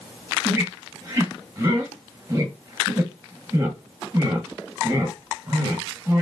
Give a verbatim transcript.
(no speech)